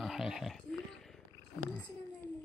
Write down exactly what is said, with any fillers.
はいはい。